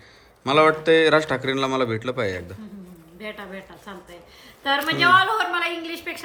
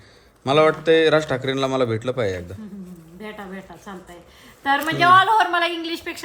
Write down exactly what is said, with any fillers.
मला वाटतंय राज ठाकरेंना मला भेटलं पाहिजे एकदा. भेटा भेटा चालतंय. तर म्हणजे ऑल ओव्हर मला इंग्लिश पेक्षा